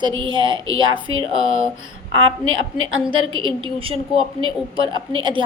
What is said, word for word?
करी है, या फिर आपने अपने अंदर के इंट्यूशन को अपने ऊपर अपने